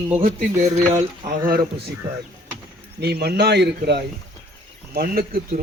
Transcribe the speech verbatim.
முகத்தின் வேர்வையால் ஆகாரம் புசிப்பாய், நீ மண்ணாயிருக்கிறாய், மண்ணுக்கு